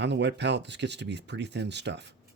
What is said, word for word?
On the wet palette, this gets to be pretty thin stuff.